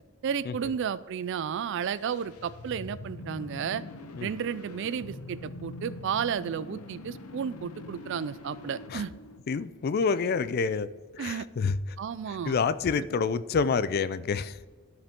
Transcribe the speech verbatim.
சரி ம்ஹ்ம். குடுங்க அப்படின்னா, அழகா ஒரு கப்ல என்ன பண்றாங்க, ம். ரெண்டு, ரெண்டு மேரி பிஸ்கட்ட போட்டு, பால அதில ஊத்திட்டு, ஸ்பூன் போட்டு குடுக்குறாங்க சாப்பிட. இது புது வகையா இருக்கே! ஆமா. இது ஆச்சரியத்தோட உச்சமா இருக்கே எனக்கு.